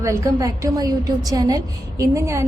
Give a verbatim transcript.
Welcome back to my YouTube channel. ഇന്ന് ഞാൻ